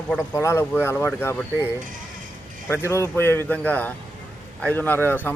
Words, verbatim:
పూట పొలాలకు పోయే అలవాటు కాబట్టి ప్రతిరోజు పోయే విధంగా ఐదున్నర